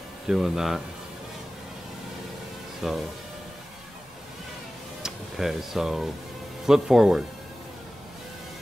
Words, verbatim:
doing that. So, okay, so flip forward.